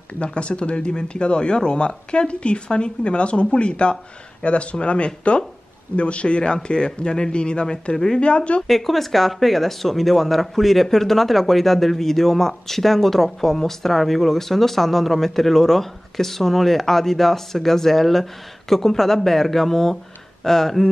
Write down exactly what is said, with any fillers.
dal cassetto del dimenticatoio a Roma, che è di Tiffany, quindi me la sono pulita e adesso me la metto. Devo scegliere anche gli anellini da mettere per il viaggio. E come scarpe, che adesso mi devo andare a pulire, perdonate la qualità del video ma ci tengo troppo a mostrarvi quello che sto indossando, andrò a mettere loro, che sono le Adidas Gazelle che ho comprato a Bergamo eh,